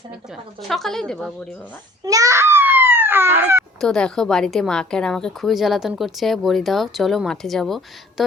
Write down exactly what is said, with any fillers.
সকালেই দেবো বড়ি বাবা। তো দেখো বাড়িতে মাকে আর আমাকে খুবই জ্বালাতন করছে, বড়ি দাও চলো মাঠে যাব। তো